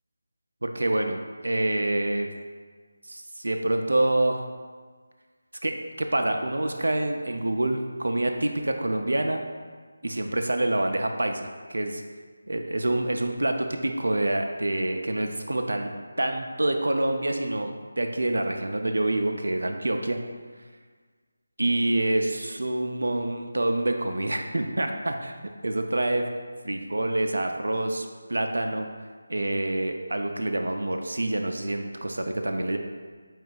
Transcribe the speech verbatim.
Porque bueno, eh, si de pronto... Es que, ¿qué pasa? Uno busca en, en Google comida típica colombiana y siempre sale la bandeja paisa, que es, eh, es un, es un plato típico de, de- que no es como tan tanto de Colombia, sino de aquí de la región donde yo vivo, que es Antioquia, y es un montón de comida. Eso trae frijoles, arroz, plátano, eh, algo que le llamamos morcilla, no sé si en Costa Rica también